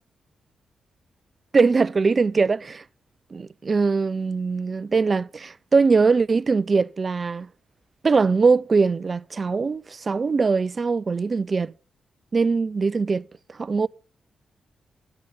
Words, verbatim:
Tên thật của Lý Thường Kiệt á? Ừm, tên là, tôi nhớ Lý Thường Kiệt là, tức là Ngô Quyền là cháu sáu đời sau của Lý Thường Kiệt, nên Lý Thường Kiệt họ Ngô.